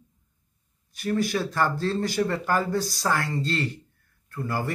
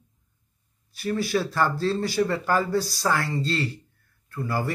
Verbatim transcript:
چی میشه؟ تبدیل میشه به قلب سنگی. تو ناوی